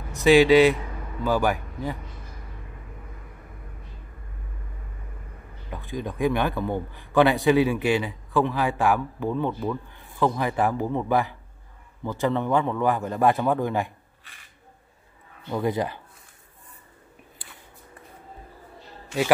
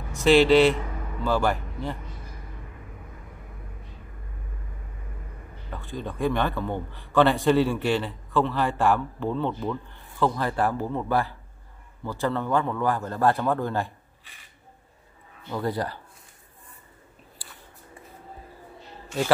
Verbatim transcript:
C D M bảy nhé. Đọc chữ đọc hết nhói cả mồm. Con này series liền kề này, không hai tám bốn một bốn, không hai tám bốn một ba. một trăm năm mươi oát một loa, vậy là ba trăm oát đôi này. Ok chưa ạ?